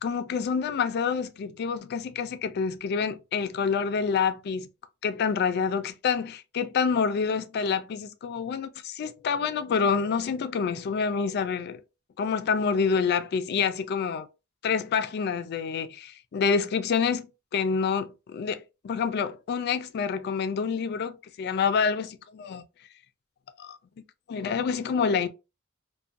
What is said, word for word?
como que son demasiado descriptivos, casi, casi que te describen el color del lápiz, qué tan rayado, qué tan, qué tan mordido está el lápiz. Es como, bueno, pues sí está bueno, pero no siento que me sume a mí saber cómo está mordido el lápiz. Y así como tres páginas de, de descripciones que no... de- por ejemplo, un ex me recomendó un libro que se llamaba algo así como... ay, ¿cómo era? Algo así como la